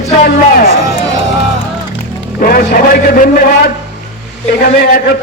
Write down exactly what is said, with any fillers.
ইনশাআল্লাহ। তো সবাইকে ধন্যবাদ। এখানে